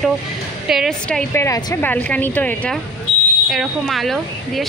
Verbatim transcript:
তো টেরেস টাইপের আছে, ব্যালকানি তো এটা, এরকম আলো দিয়ে